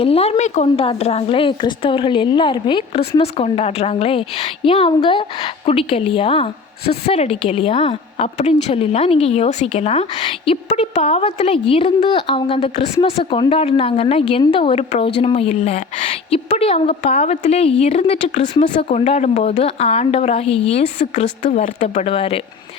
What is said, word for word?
எல்லாருமே கொண்டாடுறாங்களே, கிறிஸ்தவர்கள் எல்லாருமே கிறிஸ்மஸ் கொண்டாடுறாங்களே, ஏன் அவங்க குடிக்கலையா, சிஸ்டர் அடிக்கலையா அப்படின்னு சொல்லிலாம் நீங்கள் யோசிக்கலாம். இப்படி பாவத்தில் இருந்து அவங்க அந்த கிறிஸ்மஸை கொண்டாடினாங்கன்னா எந்த ஒரு பிரயோஜனமும் இல்லை. இப்படி அவங்க பாவத்திலே இருந்துட்டு கிறிஸ்மஸை கொண்டாடும்போது ஆண்டவராகிய இயேசு கிறிஸ்து வருத்தப்படுவார்.